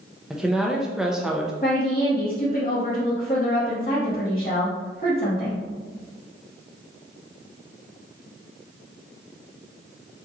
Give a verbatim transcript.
I cannot express how much. Cried Andy, stooping over to look further up inside the pretty shell. Heard something.